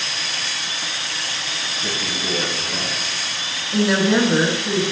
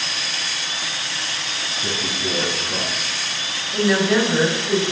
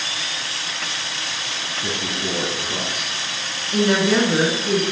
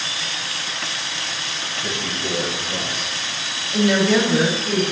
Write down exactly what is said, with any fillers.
fifty-four plus. In November, we